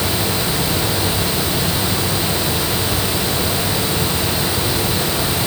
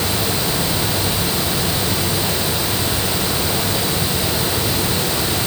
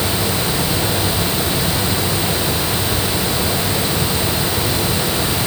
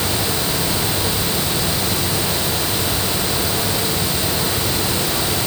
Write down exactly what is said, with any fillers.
(no speech)